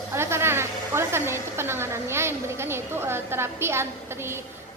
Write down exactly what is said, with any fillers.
Oleh karena oleh karena itu penanganannya yang diberikan yaitu uh, terapi anti